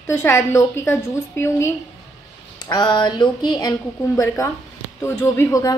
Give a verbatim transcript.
तो शायद लौकी का जूस पीऊँगी, लौकी एंड कुकुम्बर का, तो जो भी होगा